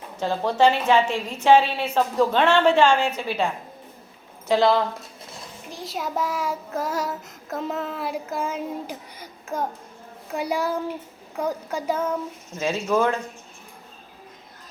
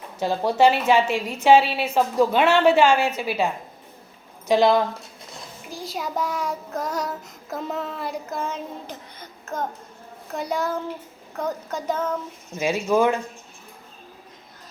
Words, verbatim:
ચલો પોતાની જાતે વિચારીને શબ્દો ઘણા બધા આવે છે બેટા. ચલો ત્રિશાબા, કહ, કમર, કંઠ, કલમ, કદમ. Very good.